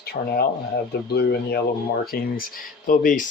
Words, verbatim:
turn out and have the blue and yellow markings. There'll be